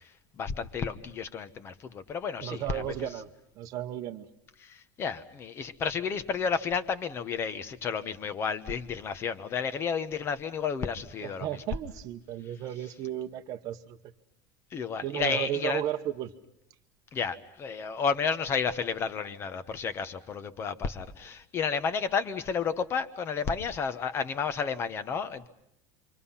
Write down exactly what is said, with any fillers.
bastante loquillos con el tema del fútbol. Pero bueno, no sí. Sabemos a veces... ganar, no sabemos ganar. Ya, yeah. Pero si hubierais perdido la final también no hubierais hecho lo mismo igual de indignación, o de alegría o de indignación igual hubiera sucedido lo mismo. Sí, tal vez habría sido una catástrofe. Igual. Y la, y la... jugar fútbol. Ya, eh, o al menos no salir a celebrarlo ni nada, por si acaso, por lo que pueda pasar. ¿Y en Alemania qué tal? ¿Viviste la Eurocopa con Alemania? O sea, animabas a Alemania, ¿no?